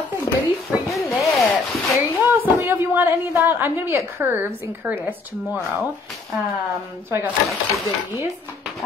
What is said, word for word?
Something goody for your lips. There you go. So let me know if you want any of that. I'm going to be at Curves in Curtis tomorrow. Um, so I got some extra goodies.